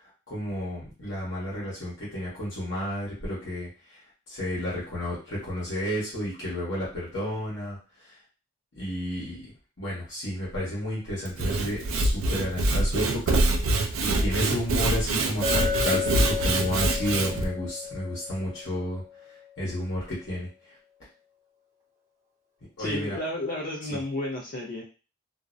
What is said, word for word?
como la mala relación que tenía con su madre, pero que se la recono- reconoce eso y que luego la perdona. Y bueno, sí, me parece muy interesante verle súper adelantada a su época y tiene su humor así como sarcástico, como ácido. Me gusta, me gusta mucho ese humor que tiene. Oye, Sí, mira, la, la verdad es una sí, buena serie.